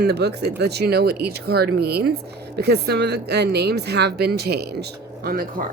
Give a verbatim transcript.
In the books, it lets you know what each card means, because some of the uh, names have been changed on the card.